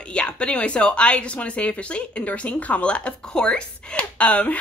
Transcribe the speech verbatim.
yeah, but anyway, so I just want to say officially endorsing Kamala, of course. Um,